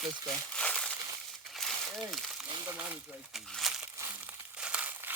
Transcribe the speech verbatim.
Göster. Hey, ben de mal nicht weiß.